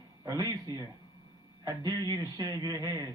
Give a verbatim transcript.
Alicia, I dare you to shave your head.